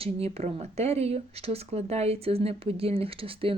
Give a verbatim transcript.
чи ні про матерію, що складається з неподільних частинок